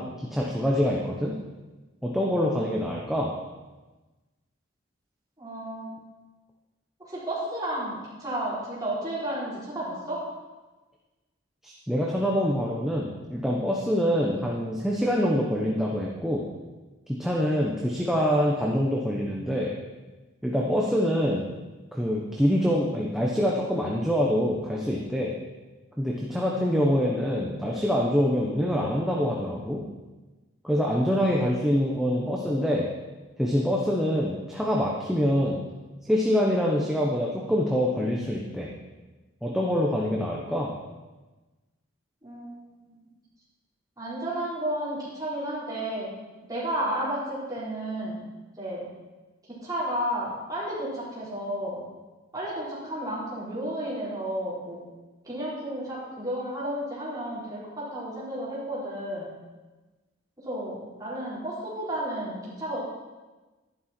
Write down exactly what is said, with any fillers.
기차 두 가지가 있거든? 어떤 걸로 가는 게 나을까? 어, 혹시 버스랑 기차 둘 다 어떻게 가는지 찾아봤어? 내가 찾아본 바로는 일단 버스는 한 세 시간 정도 걸린다고 했고, 기차는 두 시간 반 정도 걸리는데, 일단 버스는 그 길이 좀, 아니, 날씨가 조금 안 좋아도 갈 수 있대. 근데 기차 같은 경우에는 날씨가 안 좋으면 운행을 안 한다고 하더라고. 그래서 안전하게 갈 수 있는 건 버스인데, 대신 버스는 차가 막히면 세 시간이라는 시간보다 조금 더 걸릴 수 있대. 어떤 걸로 가는 게 나을까? 음, 안전한 건 기차긴 한데, 내가 알아봤을 때는 이제 기차가 빨리 도착해서 빨리 도착한 만큼 묘호인에서 뭐 기념품 샵 구경을 하던지 하면 될 것 같다고 생각을 했거든. 그래서 나는 버스보다는 기차가